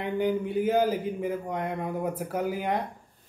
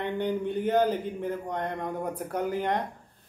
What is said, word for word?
Landline मिल गया, लेकिन मेरे को आया अहमदाबाद से कल नहीं आया।